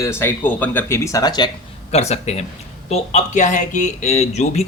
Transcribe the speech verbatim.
Site को open करके भी सारा चेक कर सकते हैं। तो अब क्या है कि जो भी